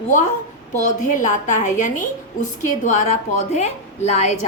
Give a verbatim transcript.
वह पौधे लाता है, यानी उसके द्वारा पौधे लाए जाते हैं।